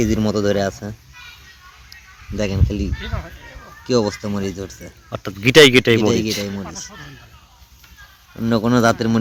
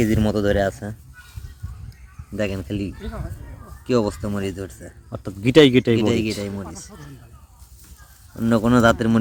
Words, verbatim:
কেজির মতো ধরে আছে, দেখেন খালি কি অবস্থা মরিচ ধরছে, অর্থাৎ গিটাই গিটাই গিটাই মরিচ, অন্য কোনো জাতের